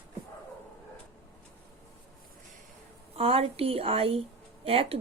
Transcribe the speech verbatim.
R T I act